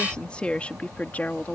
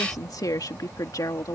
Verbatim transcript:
sincere should be for Gerald